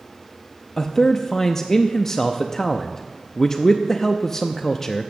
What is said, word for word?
A third finds in himself a talent, which with the help of some culture